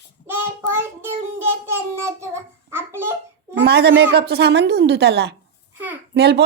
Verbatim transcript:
माझा मेकअपचं सामान देऊन देऊ त्याला. नेल